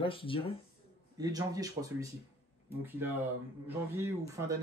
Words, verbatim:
Là, je te dirais, il est de janvier, je crois, celui-ci. Donc il a janvier ou fin d'année.